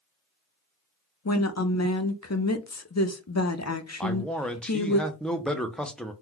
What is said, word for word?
When a man commits this bad action, I warrant he, he hath no better customer.